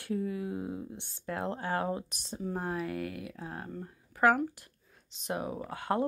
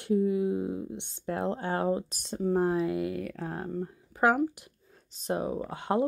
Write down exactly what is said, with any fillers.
to spell out my um, prompt. So, a hollow